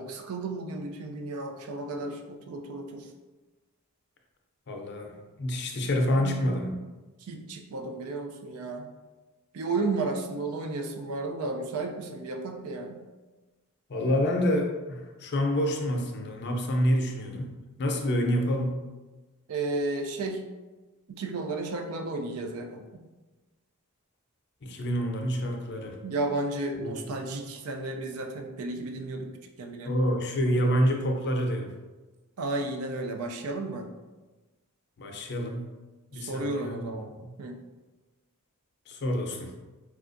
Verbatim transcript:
Sıkıldım bugün bütün gün ya. Akşama kadar otur otur otur. Vallahi hiç dışarı falan çıkmadım. Hiç çıkmadım biliyor musun ya. Bir oyun var aslında onu oynayasım vardı da müsait misin? Bir yapak mı ya? Vallahi ben de şu an boştum aslında. Ne yapsam diye düşünüyordum. Nasıl bir oyun yapalım? Ee, şey iki bin onların şarkılarını oynayacağız ya. iki bin onların şarkıları. Yabancı, nostaljik. Sen de biz zaten deli gibi dinliyorduk küçükken biliyorum. O şu yabancı popları da Aynen öyle. Başlayalım mı? başlayalım. Bir saniye. Soruyorum o zaman. Hı. Sor dostum.